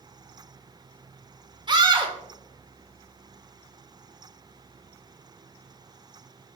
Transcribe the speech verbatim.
(no speech)